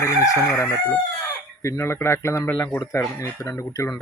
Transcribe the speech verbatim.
ഒരു മിസ്സെന്ന് പറയാൻ പറ്റുള്ളൂ. പിന്നെയുള്ള കിടാക്കളെ നമ്മളെല്ലാം കൊടുത്തായിരുന്നു. ഇനിയിപ്പോൾ രണ്ട് കുട്ടികളുണ്ട്.